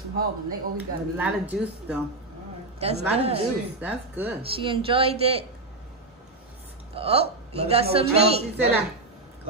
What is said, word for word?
Hold them. They always got a lot of juice though. That's a lot good. of juice. That's good. She enjoyed it. Oh, you got some meat.